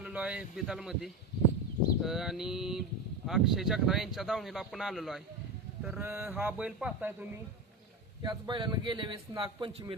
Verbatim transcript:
आलेलो आहे बिदालमध्ये आणि अक्षय जगदाळे यांच्या दावणीला आपण आलेलो आहे. तर हा बैल पाहताय तुम्ही, याच बैलानं गेल्या वेळेस नागपंचमी